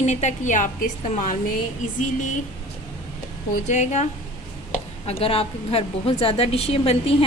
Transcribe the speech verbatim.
महीने तक ये आपके इस्तेमाल में इजीली हो जाएगा। अगर आपके घर बहुत ज़्यादा डिशें बनती हैं